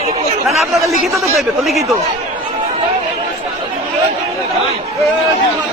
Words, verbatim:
না আপনাদের লিখিত তো দেবে তো লিখিত